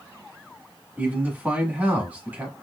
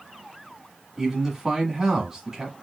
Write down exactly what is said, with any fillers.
Even the fine house the Captain